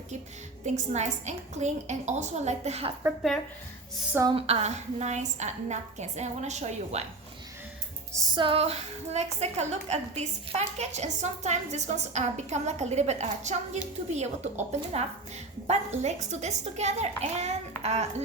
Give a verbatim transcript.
keep things nice and clean. And also I like to have prepared some uh, nice uh, napkins, and I want to show you why. So let's take a look at this package, and sometimes this one's uh, become like a little bit uh, challenging to be able to open it up, but let's do this together and uh,